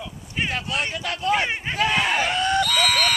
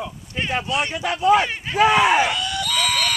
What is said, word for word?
Get that boy, get that boy! Yeah!